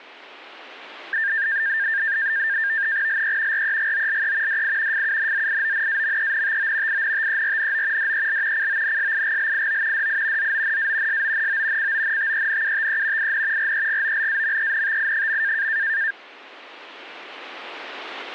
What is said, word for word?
(no speech)